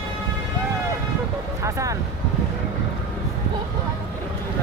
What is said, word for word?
Hasan